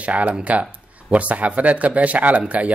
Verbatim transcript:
caalamka war saxaafadeedka beesha caalamka